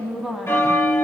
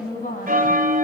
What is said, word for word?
move on.